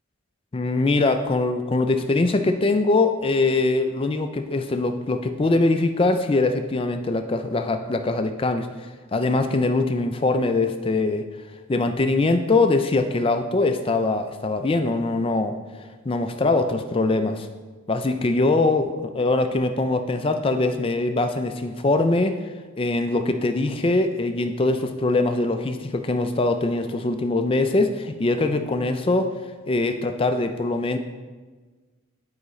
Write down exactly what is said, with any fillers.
Mira, con, con lo de experiencia que tengo, eh, lo único que, este, lo, lo que pude verificar si era efectivamente la caja, la, ja- la caja de cambios. Además que en el último informe de, este, de mantenimiento decía que el auto estaba, estaba bien, no, no, no, no mostraba otros problemas. Así que yo, ahora que me pongo a pensar, tal vez me base en ese informe, en lo que te dije, eh, y en todos estos problemas de logística que hemos estado teniendo estos últimos meses. Y yo creo que con eso eh, tratar de por lo menos